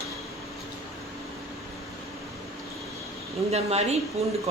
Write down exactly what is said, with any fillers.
இந்த மாதிரி பூண்டு